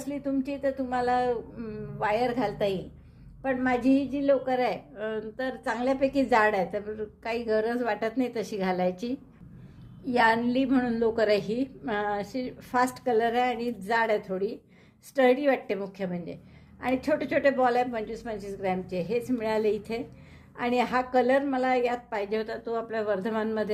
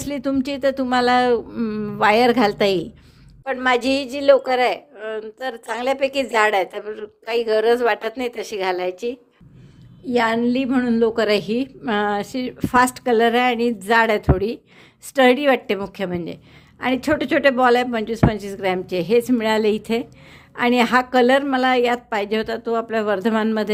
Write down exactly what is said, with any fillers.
असली तुमची तर तुम्हाला वायर घालता येईल, पण माझी ही जी लोकर आहे तर चांगल्यापैकी जाड आहे, तर काही गरज वाटत नाही तशी घालायची. यानली म्हणून लोकर आहे ही, अशी फास्ट कलर आहे आणि जाड आहे, थोडी स्टर्डी वाटते मुख्य म्हणजे. आणि छोटे छोटे बॉल आहे पंचवीस पंचवीस ग्रॅमचे, हेच मिळाले इथे. आणि हा कलर मला यात पाहिजे होता, तो आपल्या वर्धमानमध्ये